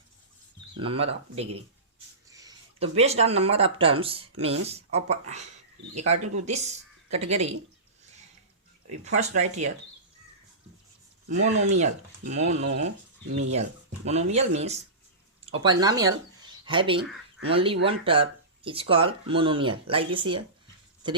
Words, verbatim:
number of degree. So based on number of terms means according to this category, we first write here monomial. Monomial. Monomial means a polynomial having only one term is called monomial. Like this here.